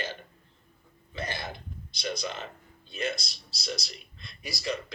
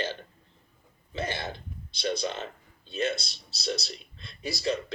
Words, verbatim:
Mad, says I. Yes, says he. He's got a